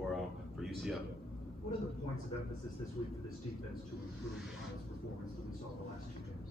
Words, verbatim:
for, um, for U C F. What are the points of emphasis this week for this defense to improve on its performance that we saw the last two games?